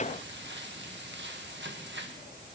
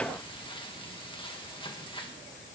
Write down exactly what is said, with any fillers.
(no speech)